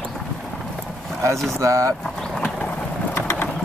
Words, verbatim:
As is that.